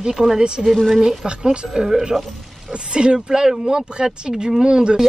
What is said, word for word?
vie qu'on a décidé de mener. Par contre, euh, genre, c'est le plat le moins pratique du monde. Il y